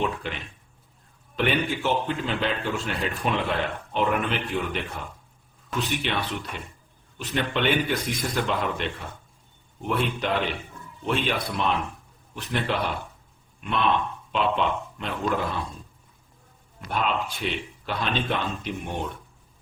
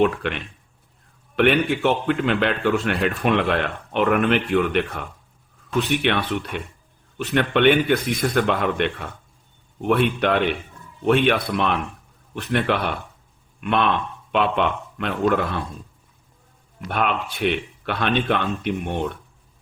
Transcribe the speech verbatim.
Report करें। Plane के cockpit में बैठकर उसने हेडफोन लगाया और रनवे की ओर देखा। खुशी के आंसू थे। उसने प्लेन के शीशे से बाहर देखा। वही तारे, वही आसमान। उसने कहा, माँ, पापा, मैं उड़ रहा हूं। भाग छह, कहानी का अंतिम मोड़।